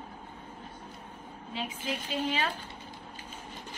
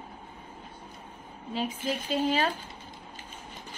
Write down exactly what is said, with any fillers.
next देखते हैं अब